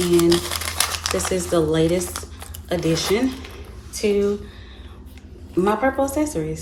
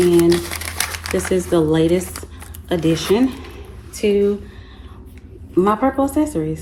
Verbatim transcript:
And this is the latest addition to my purple accessories.